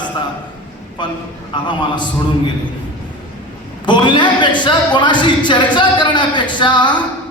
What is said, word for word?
पण आबा मला सोडून गेले. बोलण्यापेक्षा कोणाशी चर्चा करण्यापेक्षा